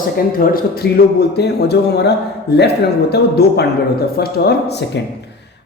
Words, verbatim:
Second third, इसको three lobe बोलते हैं। और जो हमारा लेफ्ट लंग होता है वो दो पार्ट में होता है, फर्स्ट और सेकंड।